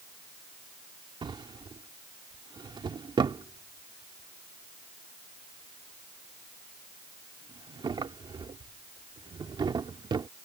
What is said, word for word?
(no speech)